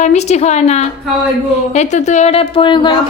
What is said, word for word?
মিষ্টি খাওয়ায় না খাওয়াইবো এই তো তুই এটা